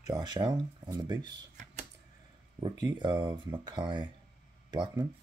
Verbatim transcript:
Josh Allen on the base. Rookie of Mekhi Blackmon.